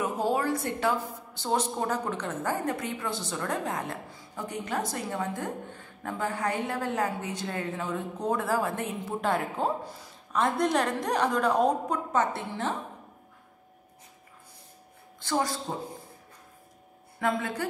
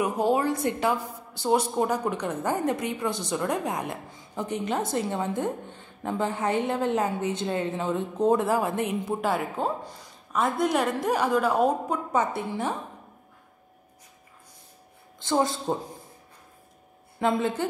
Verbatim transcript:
ஒரு whole set of source கோடாக கொடுக்கறது தான் இந்த ப்ரீ ப்ராசஸரோட வேலை. ஓகேங்களா? ஸோ இங்கே வந்து நம்ம ஹை லெவல் லாங்குவேஜில் எழுதின ஒரு கோடு தான் வந்து இன்புட்டாக இருக்கும். அதுலேருந்து அதோட அவுட்புட் பார்த்திங்கன்னா சோர்ஸ் கோட். நம்மளுக்கு